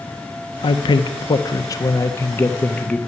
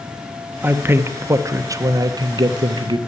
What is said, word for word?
I paint portraits when I can get them to be